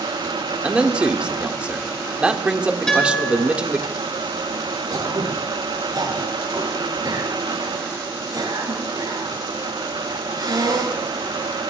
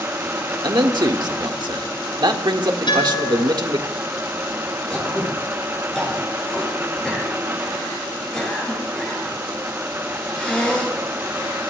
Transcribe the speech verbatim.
And then two, said the officer. That brings up the question of admitting the...